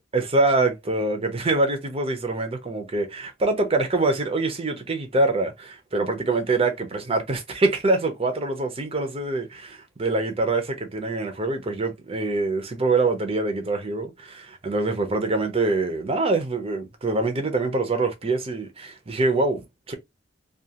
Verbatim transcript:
Exacto, que tiene varios tipos de instrumentos como que para tocar es como decir, oye, sí, yo toqué guitarra, pero prácticamente era que presionar tres teclas o cuatro no sé, o cinco, no sé, de, de la guitarra esa que tienen en el juego y pues yo eh, sí probé la batería de Guitar Hero, entonces pues prácticamente nada, es- eh, que también tiene también para usar los pies y dije, wow,